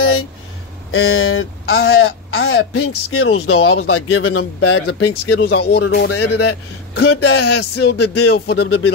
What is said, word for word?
And I had I had pink Skittles though. I was like giving them bags of pink Skittles. I ordered on the internet. Could that have sealed the deal for them to be